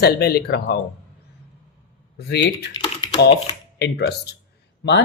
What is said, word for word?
Cell में लिख रहा हूं रेट ऑफ इंटरेस्ट।